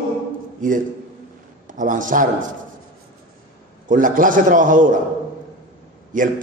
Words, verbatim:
y de avanzar con la clase trabajadora y el